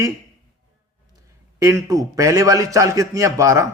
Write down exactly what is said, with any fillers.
into पहले वाली चाल कितनी है बारह,